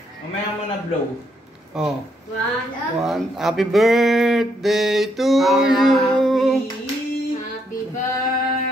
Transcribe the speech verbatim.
Mamaya mo na blow. Oh. One. One. Happy birthday to you. Happy birthday.